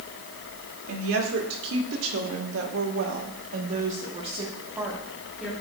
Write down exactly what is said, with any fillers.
in the effort to keep the children that were well and those that were sick apart.